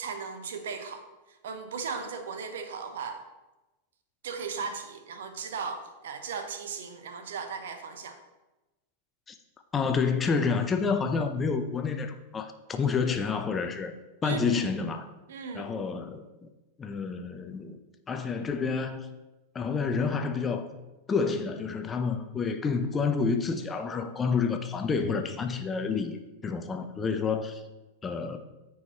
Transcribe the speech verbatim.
才能去备考。嗯，不像在国内备考的话，就可以刷题，然后知道呃知道题型，然后知道大概方向。哦，对，是这样，这边好像没有国内那种啊同学群啊，或者是班级群，对吧？然嗯。后，呃，而且这边，然后呢，人还是比较个体的，就是他们会更关注于自己，而不是关注这个团队或者团体的利益这种方面。所以说，呃，